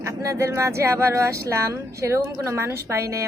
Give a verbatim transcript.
আপনাদের মাঝে আবারও আসলাম, সেরকম কোনো মানুষ পাই নাই